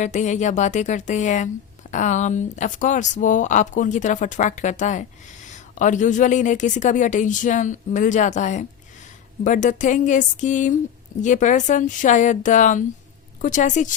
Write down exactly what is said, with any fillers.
करते हैं या बातें करते हैं, ऑफ कोर्स वो आपको उनकी तरफ अट्रैक्ट करता है और यूजुअली इन्हें किसी का भी अटेंशन मिल जाता है। बट द थिंग इज कि ये पर्सन शायद uh, कुछ ऐसी